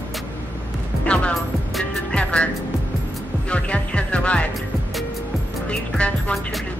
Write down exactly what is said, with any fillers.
Hello, this is Pepper. Your guest has arrived. Please press one to continue.